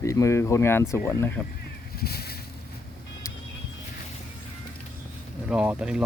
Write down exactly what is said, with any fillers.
ฝีมือคนงานสวนนะครับรอตอนนี้รอ